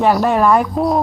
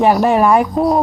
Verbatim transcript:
อยากได้หลายคู่